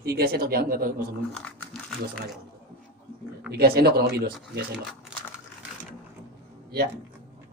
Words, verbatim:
tiga sendok yang nggak tahu usah bumbu, dua setengah. tiga sendok kurang lebih, dua tiga sendok. Ya.